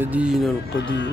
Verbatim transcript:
مدينة القديم.